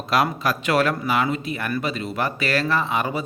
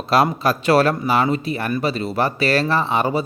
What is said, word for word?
നോക്കാം. കച്ചോലം നാനൂറ്റി അൻപത് രൂപ, തേങ്ങ അറുപത്